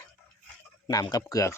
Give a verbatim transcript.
น้ำกับเกลือ